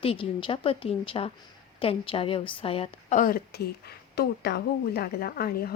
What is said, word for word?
तिघींच्या पतींच्या त्यांच्या व्यवसायात आर्थिक तोटा होऊ लागला आणि